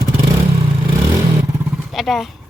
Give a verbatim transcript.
Tata.